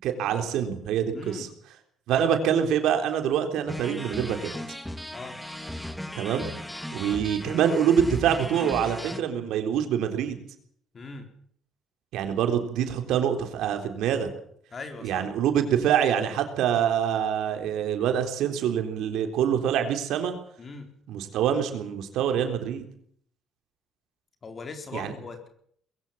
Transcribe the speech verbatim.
ك على سنّه، هي دي القصّة. إمم. فأنا باتكلّم في إيه بقى، أنا دلوقتي أنا فريق من غير باكات. آه. تمام، وكمان قلوب الدفاع بتوعه على فكرة ما ما يليقوش بمدريد. إمم. يعني برضه دي تحطّها نقطة في آآ في دماغك. أيوه يعني صح. قلوب الدفاع يعني حتى آآ الواد أسينسيو اللي اللي كلّه طالع بيه السما، إمم. مستواه مش من مستوى ريال مدريد. هو لسه برضه يعني هو ت